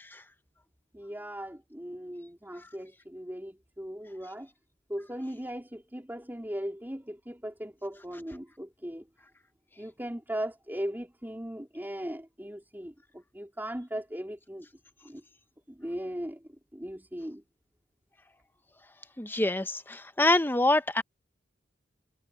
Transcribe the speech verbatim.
Yeah, mm, Jhansi, actually, very true. You are. Social media is fifty percent reality, fifty percent performance. Okay. You can trust everything uh, you see. You can't trust everything uh, you see. Yes. And what